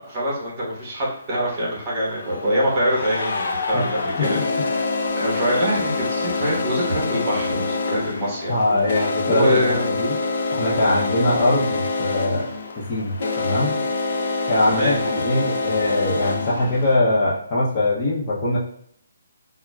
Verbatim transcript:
خلاص ما انت مفيش حد تعرف يعمل حاجه يعني ياما طيارة عيني قبل كده. فلا كانت ذكريات وذكريات البحر وذكريات المصيف. اه يعني و كده احنا كان عندنا ارض في في سينا، تمام؟ كان عندنا تمام ايه آه، يعني مساحه كده خمس فدادين، فكنا